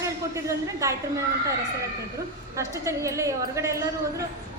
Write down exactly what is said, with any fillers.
ಹೇಳ್ಕೊಟ್ಟಿದ್ರು ಅಂದರೆ ಗಾಯತ್ರಿ ಮ್ಯಾಮ್ ಅಂತ ಹೆಸರು ಹೇಳ್ತಿದ್ರು. ಅಷ್ಟು ಚೆನ್ನಾಗಿ ಎಲ್ಲ ಹೊರಗಡೆ ಎಲ್ಲರೂ ಹೋದ್ರು